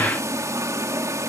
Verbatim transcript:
(no speech)